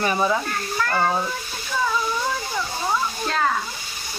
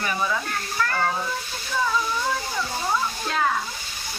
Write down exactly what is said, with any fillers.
हमारा और क्या